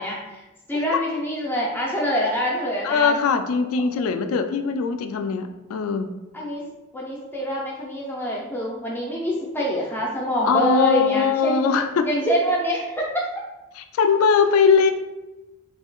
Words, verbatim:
เนี้ย Stephen McKinney จังเลยอ่ะเฉลยแล้วกันเฉลยแล้วเออกันค่ะจริงๆเฉลยมาเถอะพี่ไม่รู้จริงๆคำเนี้ยเอออันนี้วันนี้ Stephen McKinney จังเลยคือวันนี้ไม่มีสติอะค่ะสมองอ๋อเบลออะไรเงี้ยเช่นอย่างเช่นวันนี้ฉันเบลอร์ไปเลย